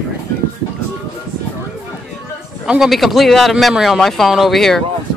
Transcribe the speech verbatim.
I'm going to be completely out of memory on my phone over here.